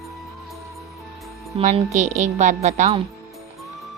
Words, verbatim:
मन के एक बात बताऊं,